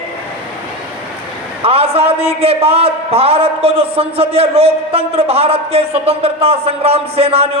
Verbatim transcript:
आजादी के बाद भारत को जो संसदीय लोकतंत्र भारत के स्वतंत्रता संग्राम सेनानियों